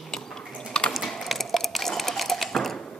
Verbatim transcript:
(no speech)